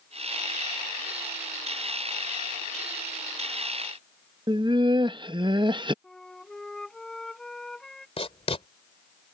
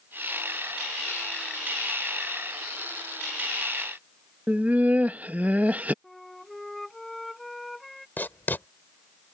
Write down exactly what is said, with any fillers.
(no speech)